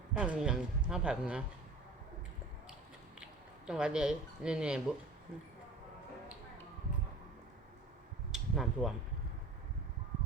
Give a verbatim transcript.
ตั้งอย่างข้าวผัดนะจังหวัดใดแน่ๆบุน้ำท่วม